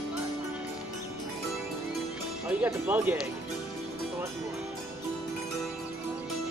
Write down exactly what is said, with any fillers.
Oh, you got the bug egg. So what do you want?